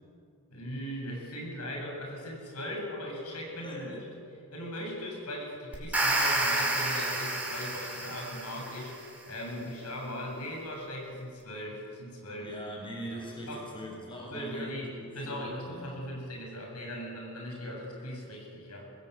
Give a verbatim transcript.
Hm, es sind leider, also es sind zwölf, aber ich check, wenn du nicht, wenn du möchtest, weil die, die Kisten sind auch im Wechsel jetzt zwölf, also automatisch. Ähm, ich sag mal, nee, du hast recht, es sind zwölf, es sind zwölf. Ja, nee, nee, das ist richtig, Ah, zwölf. Das war auch zwölf, ja, meine, nee, meine sorry, ich habe Vermutung. fast schon fünfzehn gesagt. Nee, dann, dann, dann ist die, also das Quiz richtig, ja.